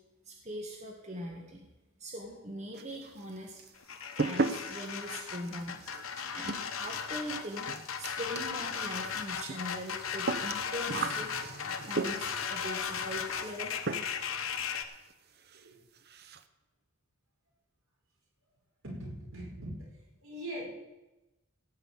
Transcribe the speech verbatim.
space for clarity. So maybe honest times when you slow down. How do you think slowing down life in general could influence the points of this outflow?